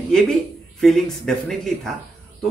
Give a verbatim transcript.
ये भी feelings definitely था। तो